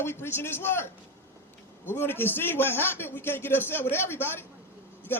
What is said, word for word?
we preaching his word. When we want to concede what happened, we can't get upset with everybody. You got